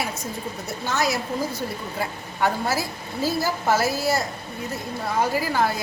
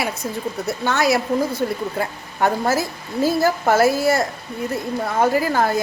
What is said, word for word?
எனக்கு செஞ்சு கொடுத்தது, நான் என் பொண்ணுக்கு சொல்லி கொடுக்குறேன். அது மாதிரி நீங்கள் பழைய இது ஆல்ரெடி நான்